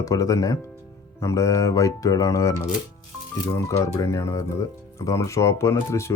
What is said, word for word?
അതുപോലെ തന്നെ നമ്മുടെ വൈറ്റ് പേളാണ് വരുന്നത്. ഇത് നമുക്ക് കാർബിഡ് തന്നെയാണ് വരുന്നത്. അപ്പോൾ നമ്മുടെ ഷോപ്പ് പറഞ്ഞാൽ തൃശ്ശൂർ